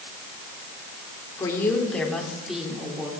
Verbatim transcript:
For you, there must be more.